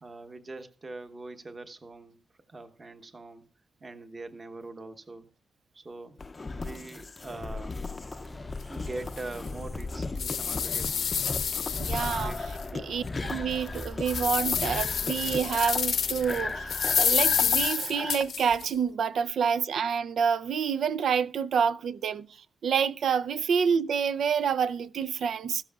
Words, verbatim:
Uh, we just uh, go each other's home, uh, friends' home, and their neighborhood also. So we uh, get uh, more rich in summer vacations. Yeah, even we we want uh, we have to uh, like we feel like catching butterflies, and uh, we even try to talk with them, like uh, we feel they were our little friends.